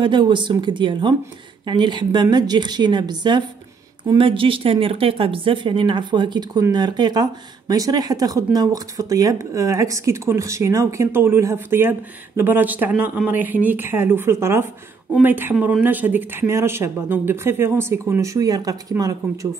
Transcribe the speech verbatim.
هذا هو السمك ديالهم، يعني الحبه ما تجي خشينه بزاف وما تجيش تاني رقيقه بزاف. يعني نعرفوها كي تكون رقيقه ماهيش رايحه تاخذنا وقت في الطياب، عكس كي تكون خشينه وكي نطولوا لها في الطياب البراج تاعنا مريحين يكحالوا في الطرف وما يتحمروناش هذيك التحميره الشابه. دونك دو بريفيرونس يكونوا شويه رقاق كيما راكم تشوفوا.